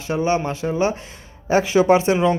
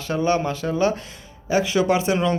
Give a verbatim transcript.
মাশাআল্লাহ মাশাআল্লাহ একশো পার্সেন্ট রং